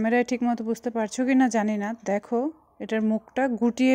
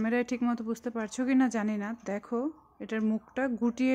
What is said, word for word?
তোমরা ঠিকমতো বুঝতে পারছো কি না জানি না। দেখো এটার মুখটা গুটিয়ে